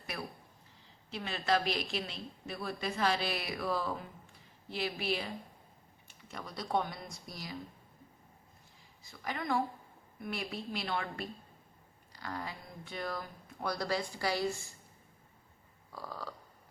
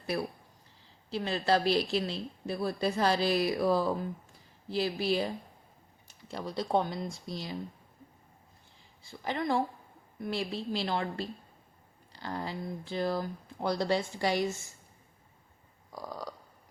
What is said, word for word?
सकते हो कि मिलता भी है कि नहीं। देखो इतने सारे ये भी है, क्या बोलते हैं, कमेंट्स भी हैं। सो I don't know, may be may not be, and all the best guys.